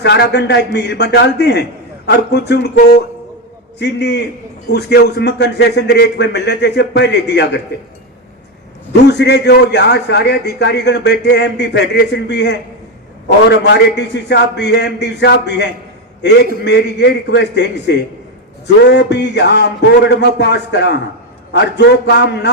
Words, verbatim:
सारा गंडा एक मिल में डालते हैं और कुछ उनको चीनी उसके उसमें कंसेशन रेट पे मिल रहा जैसे पहले दिया करते। दूसरे जो यहाँ सारे अधिकारीगण बैठे हैं, एमडी फेडरेशन भी है और हमारे डीसी साहब भी हैं, एमडी साहब भी हैं, एक मेरी ये रिक्वेस्ट है इनसे, जो भी यहाँ बोर्ड में पास करा और जो काम ना